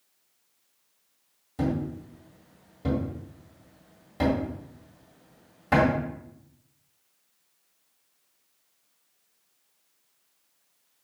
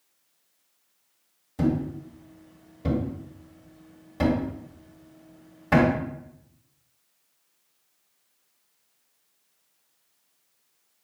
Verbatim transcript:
(no speech)